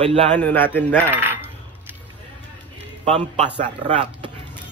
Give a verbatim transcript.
Kailangan na natin ng pampasarap.